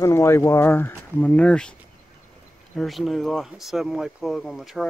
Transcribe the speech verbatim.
Seven-way wire. I'm a nurse. There's a new seven-way plug on the tray.